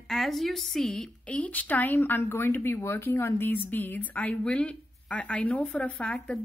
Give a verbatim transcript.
As you see, each time I'm going to be working on these beads, I will, I, I know for a fact that